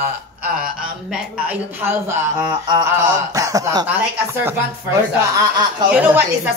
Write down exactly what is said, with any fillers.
Uh, uh, I don't have a, uh, uh, uh, uh, like a servant first. You know what is a